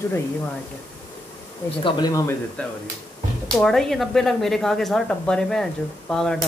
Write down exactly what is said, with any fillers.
जो रही है वहाँ से इसका ब्लेम हमें देता है और ये तो अड़ा ही है नब्बे लाख मेरे खा के सारा टब्बर है भैन जो पागल।